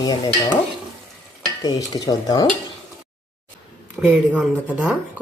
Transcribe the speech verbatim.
లేదో టేస్ట్ చూద్దాం. వేడిగా ఉంది కదా.